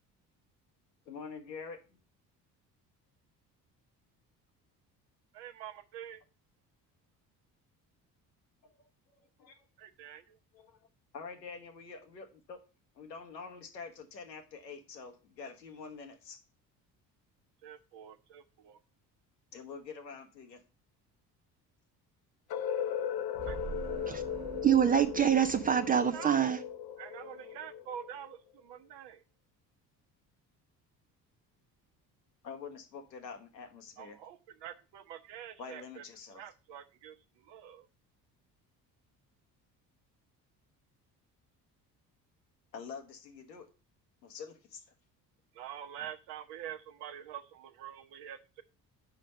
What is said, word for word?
Good morning, Jared. Hey, Mama D. Hey, Daniel. All right, Daniel. We we don't normally start till ten after eight, so we got a few more minutes. Ten four, ten four. And we'll get around to you. You were late, Jay. That's a five dollar fine. And I only got four dollars to my name. I wouldn't have spoke that out in the atmosphere. I'm hoping I can put my cash Why limit yourself? So I can get some love. I love to see you do it. No, silly stuff. No, last time we had somebody hustle the room, we had to